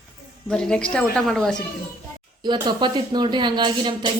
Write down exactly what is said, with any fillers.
ಬರ್ರಿ ನೆಕ್ಸ್ಟ್ ಊಟ ಮಾಡುವ ಸಿಗ್ತೀನಿ. ಇವತ್ತು ಒಪ್ಪತ್ತಿತ್ತು ನೋಡ್ರಿ, ಹಾಗಾಗಿ ನಮ್ಮ ತಂಗಿ